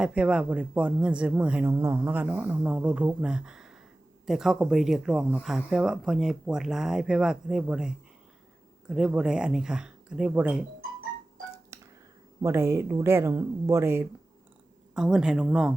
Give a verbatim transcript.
ไผว่าบ่ได้ป้อนเงินซื้อมื้อให้น้องๆเนาะค่ะเนาะน้องๆรถทุกข์นะแต่เขาก็บ่ได้เรียกร้องเนาะค่ะไผว่าพ่อใหญ่ปวดหลายไผว่าก็เลยบ่ได้ก็เลยบ่ได้อันนี้ค่ะก็เลยบ่ได้บ่ได้ดูแลบ่ได้เอาเงินให้น้อง